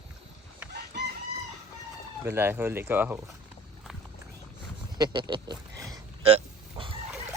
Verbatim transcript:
Wala, huli ko ako.